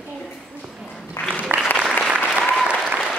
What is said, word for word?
Thanks.